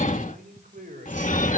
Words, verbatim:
Nice and clear.